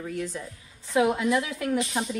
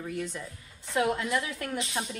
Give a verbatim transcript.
reuse it. So another thing this company